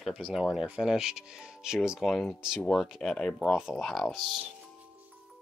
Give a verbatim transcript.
script is nowhere near finished. She was going to work at a brothel house.